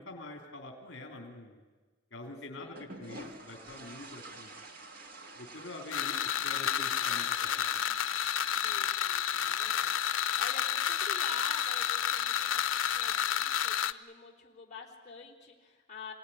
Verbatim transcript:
nunca mais falar com ela, não ela não tem nada a ver com isso, vai ser amiga, assim. Depois ela vem isso, que ela vai ter isso. Olha, muito obrigada, eu gostei muito das suas dicas, me motivou bastante a